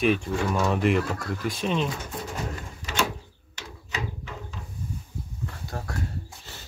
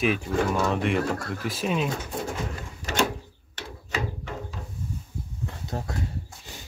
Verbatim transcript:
Эти уже молодые, покрыты сеней. Так.